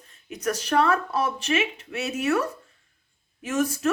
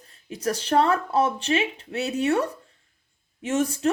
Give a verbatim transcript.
It's a sharp object where you use to